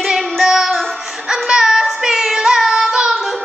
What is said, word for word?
enough. I must be love on the